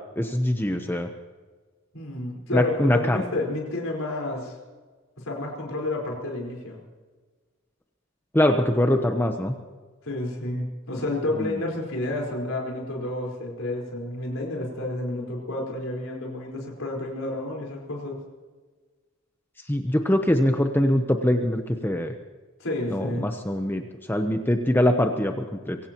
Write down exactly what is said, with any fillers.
eso es G G, o sea, Mm, una, claro, una porque cam. este Nick tiene más, o sea, más control de la parte de inicio. Claro, porque puede rotar más, ¿no? Sí, sí. O sea, el top Mm. laner se fidea, saldrá a minuto doce, trece. El mid laner está desde minuto cuatro ya viendo, moviéndose para el primer dragón y esas cosas. Sí, yo creo que es mejor tener un top laner que Fede, Sí, sí. no más no un mid. O sea, el mid te tira la partida por completo.